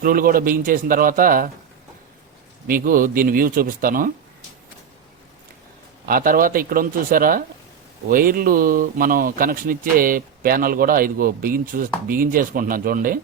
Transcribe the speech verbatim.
స్క్రూలు కూడా బిగించేసిన తర్వాత మీకు దీని వ్యూ చూపిస్తాను. ఆ తర్వాత ఇక్కడ ఉంది చూసారా, వైర్లు మనం కనెక్షన్ ఇచ్చే ప్యానల్ కూడా ఇదిగో బిగించు బిగించేసుకుంటున్నాను చూడండి.